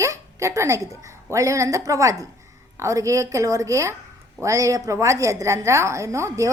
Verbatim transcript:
ಕೆಟ್ಟವನಾಗಿದೆ, ಒಳ್ಳೆಯವನಂದ್ರೆ ಪ್ರವಾದಿ. ಅವರಿಗೆ ಕೆಲವರಿಗೆ ಒಳ್ಳೆಯ ಪ್ರವಾದಿ ಆದ್ರೆ ಅಂದ್ರೆ ಏನು ದೇವ